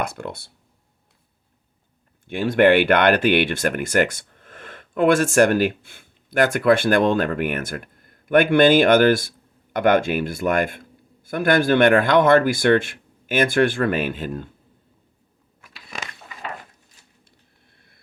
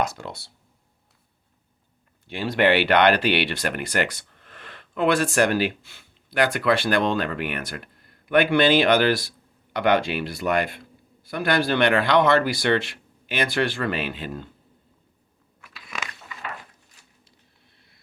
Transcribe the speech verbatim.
hospitals. James Barrie died at the age of seventy-six. Or was it seventy? That's a question that will never be answered. Like many others about James's life, sometimes no matter how hard we search, answers remain hidden.